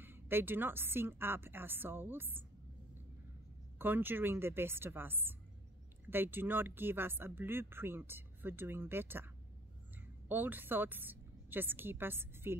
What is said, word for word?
They do not sing up our souls, conjuring the best of us. They do not give us a blueprint for doing better. Old thoughts just keep us feeling